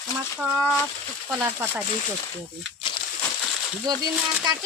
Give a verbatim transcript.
আমার সব কলার পাতা দিয়ে করতে হবে, যদি না কাটে